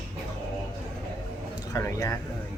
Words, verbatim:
ขออนุญาตเลย